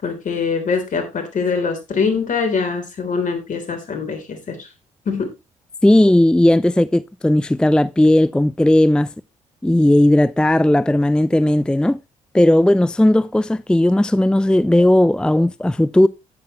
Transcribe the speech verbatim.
porque ves que a partir de los treinta ya según empiezas a envejecer. Sí, y antes hay que tonificar la piel con cremas y hidratarla permanentemente, ¿no? Pero bueno, son dos cosas que yo más o menos eh, veo a un a futuro.